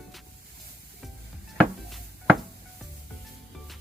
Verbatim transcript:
(no speech)